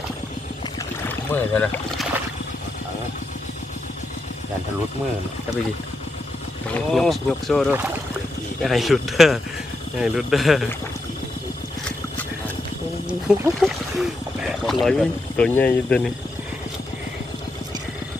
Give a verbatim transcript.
มือใช่ไหมยันทะลุมือจะไปดิยกยกโซ่ด้วยอะไรหลุดเด้ออะไรหลุดเด้อร้อยตัวใหญ่ตัวนี้